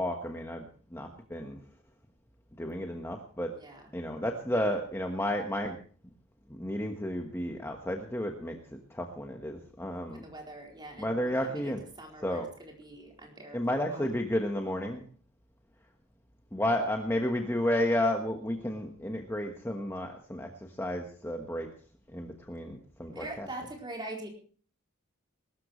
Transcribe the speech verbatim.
walk. I mean, I've not been doing it enough, but yeah. you know, that's the, you know, my, my needing to be outside to do it makes it tough when it is. Um, when the weather, yeah. Weather yucky, and summer so it's gonna be unbearable. It might actually be good in the morning. Why? Uh, maybe we do a. Uh, we can integrate some uh, some exercise uh, breaks in between some broadcasts. That's a great idea.